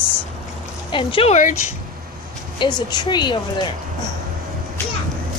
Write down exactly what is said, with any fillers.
And George is a tree over there.